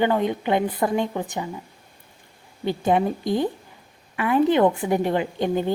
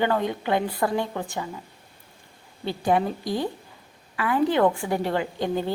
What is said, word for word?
Vegetable oil ക്ലെൻസറിനെ കുറിച്ചാണ്. Vitamin E, anti ഓക്സിഡൻറ്റുകൾ എന്നിവയെ